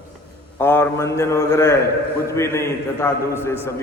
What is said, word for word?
और मंजन वगैरह कुछ भी नहीं, तथा दूसरे सभी